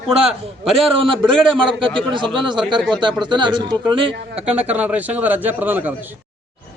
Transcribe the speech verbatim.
ಕೂಡ ಪರಿಹಾರವನ್ನು ಬಿಡುಗಡೆ ಮಾಡಬೇಕಂತ ಸಂವಿಧಾನ ಸರ್ಕಾರಕ್ಕೆ ಒತ್ತಾಯಪಡಿಸ್ತೇನೆ. ಅರವಿಂದ್ ಕುಲಕರ್ಣಿ, ಅಖಂಡ ಕರ್ನಾಟಕ ರೈತ ಸಂಘದ ರಾಜ್ಯ ಪ್ರಧಾನ ಕಾರ್ಯದರ್ಶಿ.